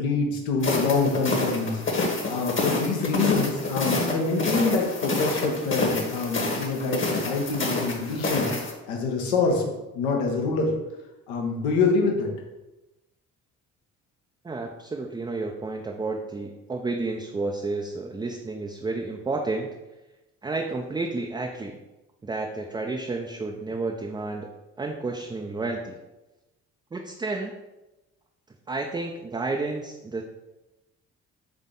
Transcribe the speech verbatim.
leads to long-term things. Uh, for these reasons, um, I maintain that Professor um, society is education as a resource, not as a ruler. Um, do you agree with that? Yeah, absolutely. You know, your point about the obedience versus uh, listening is very important. And I completely agree that the tradition should never demand unquestioning loyalty. But still, I think guidance, the